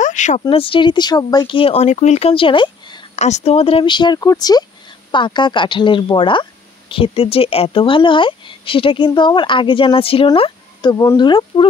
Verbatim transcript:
স্বপ্নাস ডেইরিতে সবাইকে অনেক ওয়েলকাম জানাই। আজ তোমাদের আমি শেয়ার করছি পাকা কাঁঠালের বড়া। খেতে যে এত ভালো হয় সেটা কিন্তু আমার আগে জানা ছিল না। তো বন্ধুরা পুরো